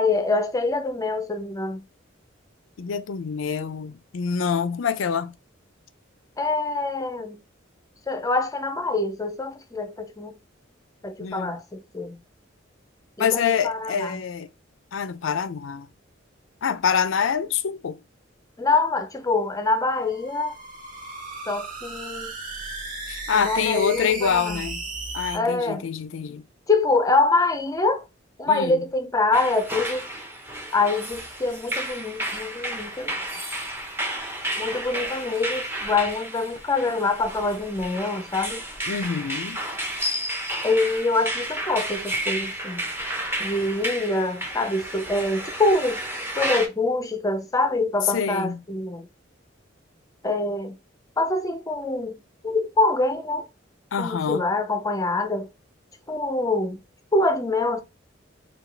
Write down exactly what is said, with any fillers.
Eu acho que é Ilha do Mel, se eu não me engano. Ilha do Mel. Não, como é que é lá? É, se eu eu acho que é na Bahia, só se eu pesquisar aqui pra te, pra te falar, Hum. certeza. Mas Ilha do é, Paraná. é... Ah, no Paraná. Ah, Paraná é no sul, pô. Não, mas, tipo, é na Bahia, só que o Ah, nome tem é outra Ilha do igual, Paraná. né? Ah, entendi, É, entendi, entendi. tipo, é uma ilha, uma ilha que Hum. tem praia, tudo. Aí diz que é muito bonito, muito bonita. Muito bonita mesmo. Vai muito, vai muito casando lá com a prova de mel, sabe? Uhum. E eu acho muito top essas coisas assim. De ilha, sabe? Su- É, tipo, coisas rústicas, sabe? Pra passar Sei. assim. É, passa assim com, com alguém, né? Com, sei Aham. lá, acompanhada. Tipo, tipo lua de mel,